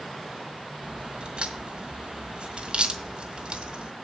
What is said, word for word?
(no speech)